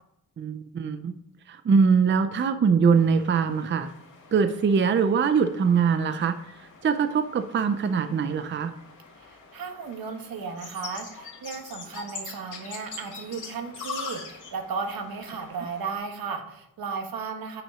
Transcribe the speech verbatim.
อือฮึอืมแล้วถ้าหุ่นยนต์ในฟาร์มอะค่ะเกิดเสียหรือว่าหยุดทำงานล่ะคะจะกระทบกับฟาร์มขนาดไหนเหรอคะถ้าหุ่นยนต์เสียนะคะงานสำคัญในฟาร์มเนี่ยอาจจะหยุดทันทีแล้วก็ทำให้ขาดรายได้ค่ะหลายฟาร์มนะคะ